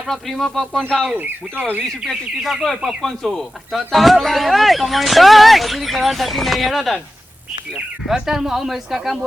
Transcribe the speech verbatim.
આપણે ફ્રીમાં પોપકોર્ન ખાવું. હું તો વીસ રૂપિયા ટિકિટ આપો પોપકોર્ન સો તો કમાણી કરવા થતી નહીં. હેડો તાર અત્યારે હું આવું મહેશ કાકા